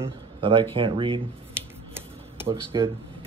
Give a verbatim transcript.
that I can't read. Looks good.